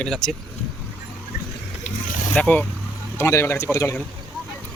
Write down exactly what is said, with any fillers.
যাচ্ছে। দেখো তোমাদের এবার দেখাচ্ছি কত জল এখানে।